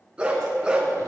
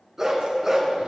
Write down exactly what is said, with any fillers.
(no speech)